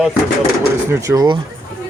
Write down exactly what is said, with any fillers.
Зараз поясню чого.